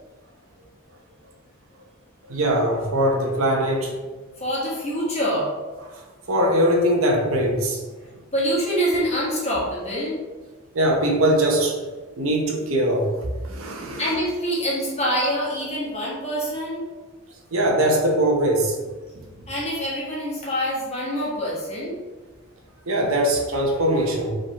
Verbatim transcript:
Yeah, for the planet, For the future, for everything that brings. pollution isn't unstoppable, Yeah, people just need to care. and if we inspire even one person, Yeah, that's the progress. and if everyone inspires one more person, Yeah, that's transformation.